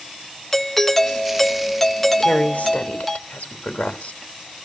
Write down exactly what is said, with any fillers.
Carrie studied it as we progressed.